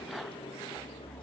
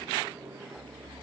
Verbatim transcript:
(no speech)